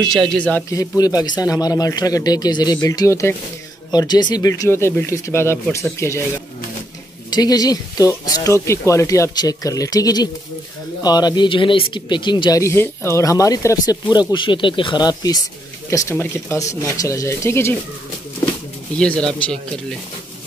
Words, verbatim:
Charges आपके हैं पूरे पाकिस्तान हमारा माल ट्रक अड्डे के जरिए बिल्टी होता है और जैसे ही बिल्टी होता है बिल्टी उसके बाद आपको व्हाट्सअप किया जाएगा। ठीक है जी, तो स्टॉक की क्वालिटी आप चेक कर ले। ठीक है जी, और अभी जो है ना इसकी पैकिंग जारी है और हमारी तरफ से पूरा कोशिश होता है कि ख़राब पीस कस्टमर के पास ना चला जाए। ठीक है जी, ये ज़रा आप चेक कर ले।